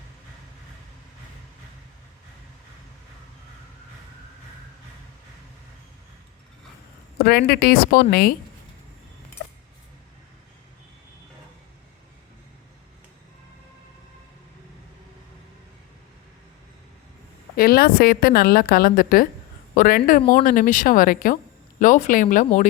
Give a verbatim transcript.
రెండు tea spoon నెయ్యి, எல்லாம் சேர்த்து நல்லா கலந்துட்டு ஒரு ரெண்டு மூணு நிமிஷம் வரைக்கும் லோ ஃப்ளேமில் மூடி